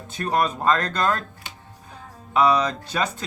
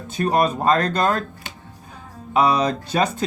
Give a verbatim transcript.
two Oz wire guard. Uh, just to